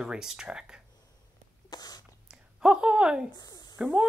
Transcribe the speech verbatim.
the racetrack. Hi! Good morning!